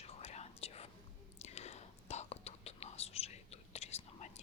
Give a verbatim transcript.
варіантів. Так, тут у нас вже йдуть різноманітні